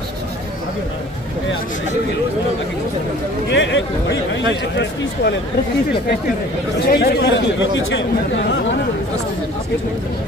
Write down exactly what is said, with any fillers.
ये